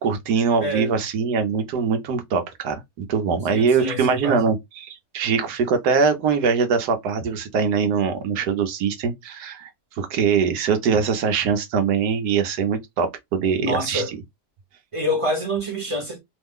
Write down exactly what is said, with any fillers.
curtindo ao É, vivo assim, é muito, muito top, cara. Muito bom. Aí sim, eu sim, fico esse passa. imaginando, fico, fico até com inveja da sua parte, você tá indo aí no, no show do System, porque se eu tivesse essa chance também, ia ser muito top poder Nossa, assistir. eu quase não tive chance